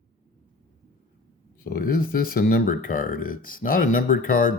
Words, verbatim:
So is this a numbered card? It's not a numbered card.